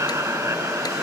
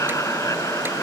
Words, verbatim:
(no speech)